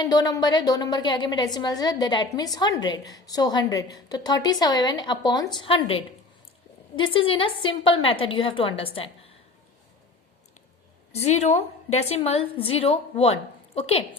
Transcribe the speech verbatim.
दो नंबर है, दो नंबर के आगे में डेसिमल्स है, that means hundred, so hundred, तो thirty seven upon hundred. This is in a simple method, you have to understand. Zero decimal zero one. Okay,